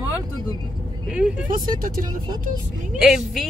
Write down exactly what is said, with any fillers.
Morto, Dudu. Você tá tirando fotos minhas? Evi